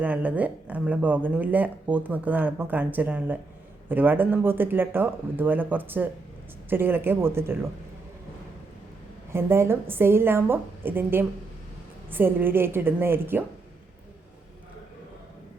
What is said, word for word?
ഇതാണുള്ളത്. നമ്മൾ ബോഗൺവില്ല പൂത്ത് നിൽക്കുന്നതാണ് ഇപ്പം കാണിച്ചു തരാനുള്ളത്. ഒരുപാടൊന്നും പൂത്തിട്ടില്ല കേട്ടോ, ഇതുപോലെ കുറച്ച് ചെടികളൊക്കെ പൂത്തിട്ടുള്ളൂ. എന്തായാലും സെയിലാകുമ്പോൾ ഇതിൻ്റെയും സെയിൽ വീഡിയോ ആയിട്ട് ഇടുന്നതായിരിക്കും.